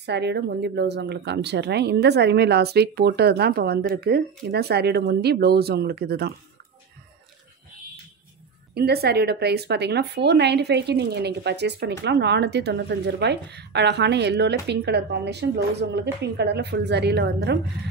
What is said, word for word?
சாரியோட முந்தி ப்ளவுஸ் உங்களுக்கு காமிச்சிடுறேன். இந்த சாரியுமே லாஸ்ட் வீக் போட்டது தான் இப்போ வந்திருக்கு. இதுதான் சாரியோட முந்தி ப்ளவுஸ் உங்களுக்கு இதுதான். இந்த சாரியோட ப்ரைஸ் பார்த்தீங்கன்னா ஃபோர் நைன்ட்டி ஃபைவ்க்கு நீங்கள் இன்றைக்கி பர்ச்சேஸ் பண்ணிக்கலாம். நானூற்றி தொண்ணூத்தஞ்சு ரூபாய். அழகான எல்லோவில் பிங்க் கலர் காம்பினேஷன். ப்ளவுஸ் உங்களுக்கு பிங்க் கலரில் ஃபுல் சாரியில் வந்துடும்.